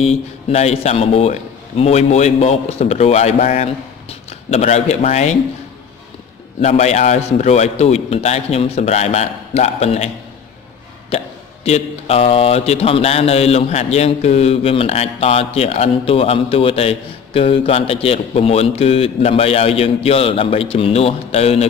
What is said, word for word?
này sao mà mùi mùi mùi bột sầm rùa ai ban đầm rau phía máy đầm bay ai sầm rùa ai tụi mình tay nhom sầm rải bạn đạp bên này tiết tiết thom đá nơi lồng hạt dương cứ vì mình ai to chỉ ăn tua ấm tua thì cứ con ta chỉ của muốn cứ đầm bay ai dương chưa đầm bay chùm nua từ nơi